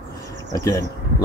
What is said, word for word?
Again,